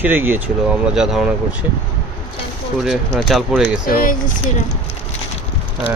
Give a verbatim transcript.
ছিঁড়ে গিয়েছিল আমরা যা ধারণা করছি, পুরে চাল পড়ে গেছে।